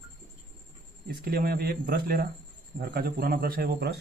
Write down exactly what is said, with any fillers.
इसके लिए मैं अभी एक ब्रश ले रहा, घर का जो पुराना ब्रश है वो ब्रश